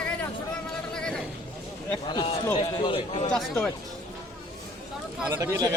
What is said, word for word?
একটু slow, just wait.